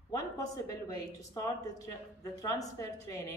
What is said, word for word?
One possible way to start the, tra the transfer training